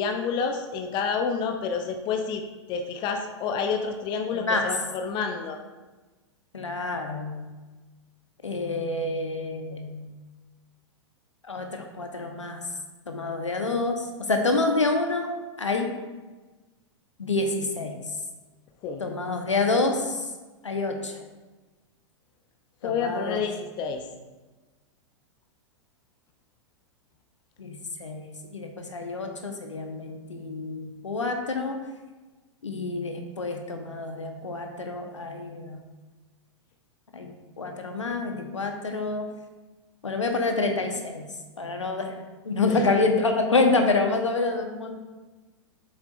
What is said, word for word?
triángulos en cada uno, pero después si te fijas, oh, hay otros triángulos Más. que se van formando. Claro. Eh, otros cuatro más tomados de a dos. O sea, tomados de a uno hay dieciséis. Sí. Tomados de a dos hay ocho. Yo voy a poner dieciséis. dieciséis. Y después hay ocho, serían veinticuatro. Y después tomados de a cuatro hay, hay cuatro más, veinticuatro. Bueno, voy a poner treinta y seis para no, no sacar bien toda la cuenta, pero más o menos